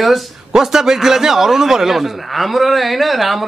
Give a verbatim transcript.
कस्ता व्यक्तिलाई चाहिँ हराउनु पर्यो ल भन्नुस् हाम्रो हैन राम्रो